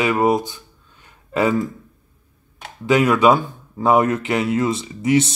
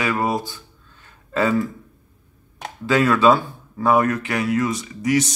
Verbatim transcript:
disabled, and then you're done. Now you can use these